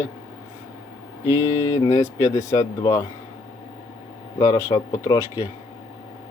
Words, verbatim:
і низ п'ятдесят два. Зараз ще потрошки